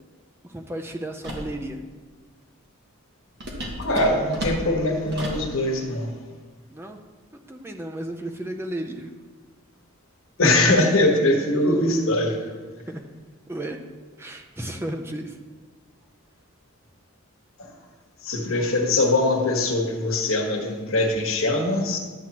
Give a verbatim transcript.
compartilhar a sua galeria? Ah, não tem problema nenhum dos dois, não. Não? Eu também não, mas eu prefiro a galeria. Eu prefiro o histórico. Ué? Só diz. Você prefere salvar uma pessoa que você ama de um prédio em chamas